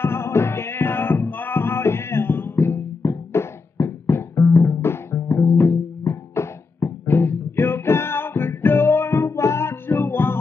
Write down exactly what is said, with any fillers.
(no speech)